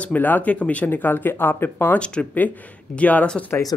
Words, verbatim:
मिला के कमीशन निकाल के आपने पाँच ट्रिप पे ग्यारह सौ सताईस